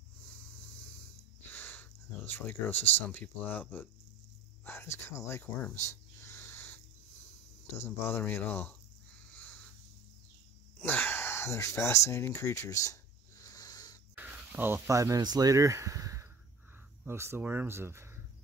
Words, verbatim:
I know this really grosses some people out, but I just kind of like worms. Doesn't bother me at all. They're fascinating creatures. All of five minutes later, most of the worms have